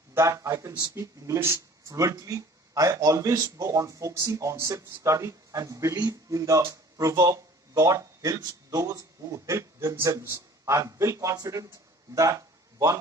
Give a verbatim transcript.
that I can speak English fluently. I always go on focusing on self-study and believe in the proverb, God helps those who help themselves. I am well confident that